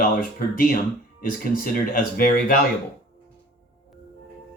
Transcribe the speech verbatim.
dollars per diem is considered as very valuable.